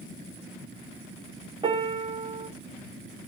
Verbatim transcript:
(no speech)